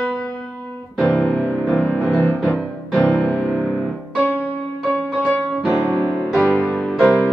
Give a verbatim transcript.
(no speech)